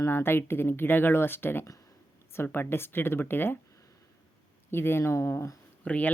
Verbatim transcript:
ಅಂತ ಇಟ್ಟಿದ್ದೀನಿ. ಗಿಡಗಳು ಅಷ್ಟೇ ಸ್ವಲ್ಪ ಡಸ್ಟ್ ಹಿಡಿದು ಬಿಟ್ಟಿದೆ. ಇದೇನು ರಿಯಲ್